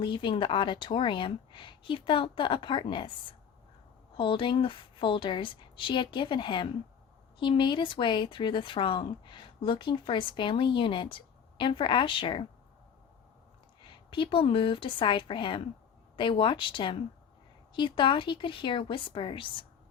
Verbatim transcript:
Leaving the auditorium, he felt the apartness. Holding the folders she had given him, he made his way through the throng, looking for his family unit and for Asher. People moved aside for him. They watched him. He thought he could hear whispers.